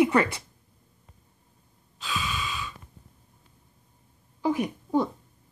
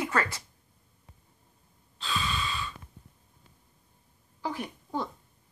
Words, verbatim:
secret. Okay, well,